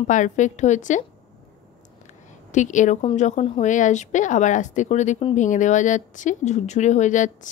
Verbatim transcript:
Perfect হয়েছে। ঠিক এরকম যখন হয়ে আসবে আবার আস্তে করে দেখুন ভেঙে দেওয়া যাচ্ছে, ঝুরঝুরে হয়ে যাচ্ছে।